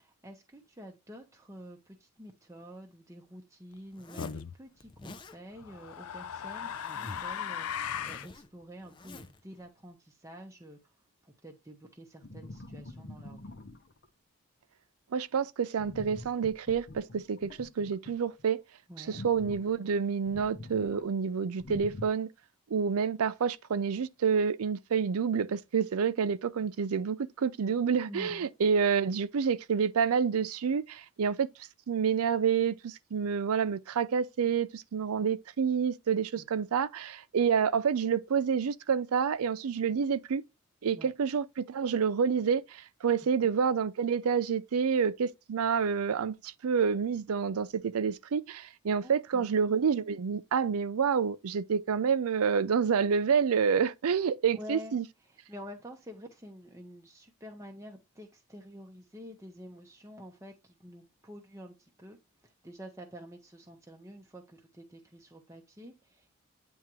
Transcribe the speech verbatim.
Est-ce que tu as d'autres, heu, petites méthodes ou des routines ou même des petits conseils, heu, aux personnes qui veulent, heu, explorer un peu dès l'apprentissage, heu, pour peut-être débloquer certaines situations dans leur vie? Moi, je pense que c'est intéressant d'écrire parce que c'est quelque chose que j'ai toujours fait, que ce Ouais, soit au niveau de mes notes, heu, au niveau du téléphone ou même parfois je prenais juste, heu, une feuille double parce que c'est vrai qu'à l'époque, on utilisait beaucoup de copies doubles ouais, et heu, du coup, j'écrivais pas mal dessus et en fait, tout ce qui m'énervait, tout ce qui me voilà, me tracassait, tout ce qui me rendait triste, des choses comme ça et heu, en fait, je le posais juste comme ça et ensuite je le lisais plus et ouais. quelques jours plus tard, je le relisais pour essayer de voir dans quel état j'étais, heu, qu'est-ce qui m'a, heu, un petit peu, heu, mise dans dans cet état d'esprit et en fait, quand D'accord. je le relis, je me dis: «Ah mais waouh, j'étais quand même, heu, dans un level, heu, Ouais, excessif». mais en même temps, c'est vrai que c'est une une super manière d'extérioriser des émotions, en fait, qui nous polluent un petit peu. Déjà, ça permet de se sentir mieux une fois que tout est écrit sur le papier